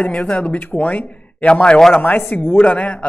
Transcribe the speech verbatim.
mesmo, né, do Bitcoin, é a maior, a mais segura, né?